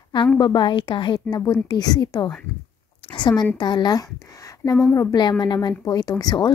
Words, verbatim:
ang babae kahit nabuntis ito. Samantala, namang problema naman po itong si